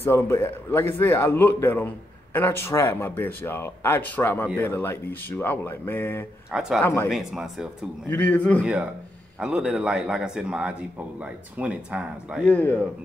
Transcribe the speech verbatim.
sell them, but like I said, I looked at them and I tried my best, y'all. I tried my yeah. best to like these shoes. I was like, man, I tried to I convince might... myself too, man. You did too? Yeah. I looked at it like, like I said in my I G post, like twenty times. Like, yeah.